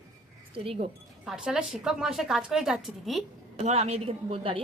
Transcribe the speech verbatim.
গো পাঠশালার শিক্ষক মহাশয় কাজ করে যাচ্ছে দিদি। ধর আমি এদিকে দাঁড়িয়ে